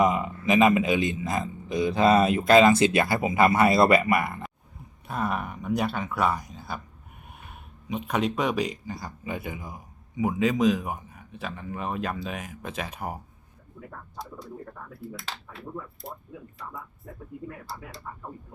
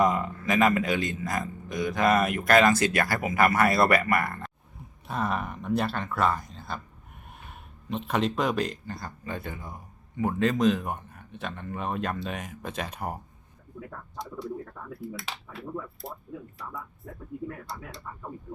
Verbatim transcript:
แนะนำเป็นเออร์ลินนะฮะหรือถ้าอยู่ใกล้รังสิตอยากให้ผมทำให้ก็แวะมานะถ้าน้ำยาการคลายนะครับน็อตคาลิเปอร์เบรกนะครับเราจะเราหมุนด้วยมือก่อนนะจากนั้นเราก็ย้ำด้วยประแจทองในการจ่ายก็ต้องไปดูเอกสารบัญชีเงินอาจจะรู้ด้วยบอสเรื่องสามล้านและบัญชีที่แม่ผ่านแม่และผ่านเขาอีก